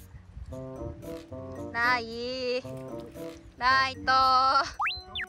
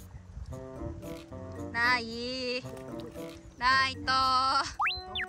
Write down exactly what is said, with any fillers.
나이 나이 또